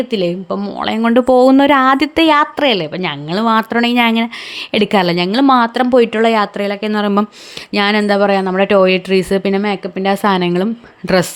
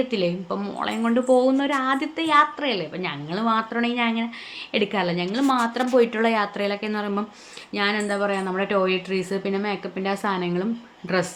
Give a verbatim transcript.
ത്തില്ലേ ഇപ്പം മോളെയും കൊണ്ട് പോകുന്ന ഒരു ആദ്യത്തെ യാത്രയല്ലേ. ഇപ്പം ഞങ്ങൾ മാത്രമാണെങ്കിൽ ഞാൻ അങ്ങനെ എടുക്കാറില്ല. ഞങ്ങൾ മാത്രം പോയിട്ടുള്ള യാത്രയിലൊക്കെ എന്ന് പറയുമ്പം ഞാൻ എന്താ പറയുക, നമ്മുടെ ടോയ്ലറ്ററീസ്, പിന്നെ മേക്കപ്പിൻ്റെ ആ സാധനങ്ങളും ഡ്രസ്സ്